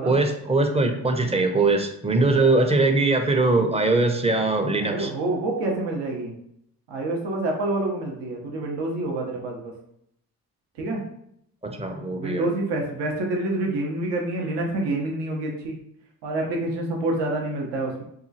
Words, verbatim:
OS OS कौन कौन सी चाहिए? ओएस विंडोज अच्छी रहेगी या फिर आईओएस या लिनक्स? वो वो कैसे मिल जाएगी? आईओएस तो बस एप्पल वालों को मिलती है, तुझे विंडोज ही होगा तेरे पास बस। ठीक है। अच्छा वो भी है। विंडोज ही बेस्ट बेस्ट है तेरे लिए, तुझे गेमिंग भी करनी है, लिनक्स में गेमिंग नहीं होगी अच्छी, और एप्लीकेशन सपोर्ट ज़्यादा नहीं मिलता है उसमें।